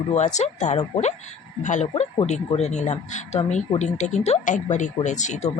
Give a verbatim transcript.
গুঁড়ো আছে তার উপরে ভালো করে কোডিং করে নিলাম। তো আমি এই কোডিংটা কিন্তু একবারই করেছি, তোমরা